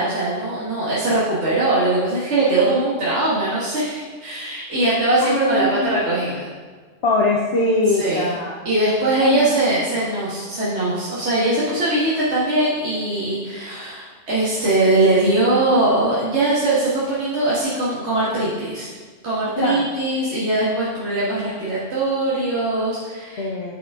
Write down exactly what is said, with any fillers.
O sea, no, no, se recuperó. Lo que pasa es que le quedó como un trauma, no sé. Y andaba siempre con la pata recogida. Sí. Pobrecita. Y después ella Ay, se, se nos, se nos, o sea, ella se puso viejita también y este le dio, ya se, se fue poniendo así con, con artritis, con claro. artritis y ya después problemas respiratorios. eh,